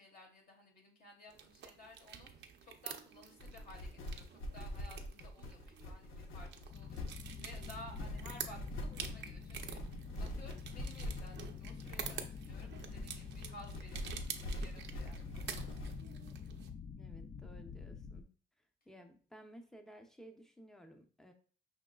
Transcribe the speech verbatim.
şeyler ya da hani benim kendi yaptığım şeyler de onu çok daha kullanışlı bir hale getiriyor. Çok daha hayatımda oluyor. Şu an bir parçası oluyor. Ve daha hani her baktığımda hoşuma gidiyor. Çünkü bakıyorum benim elimden o süreyi yaratışıyorum. Dediğim gibi bir haz verici yaratıyor yani. Evet, doğru diyorsun. Ya ben mesela şey düşünüyorum.